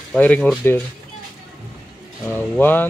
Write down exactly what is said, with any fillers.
firing order. Uh, one